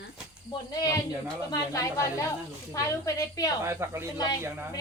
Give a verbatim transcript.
บ่นแน่อยู่ประมาณหลายวันแล้วพาลูกไปได้เปรี้ยวเป็นไร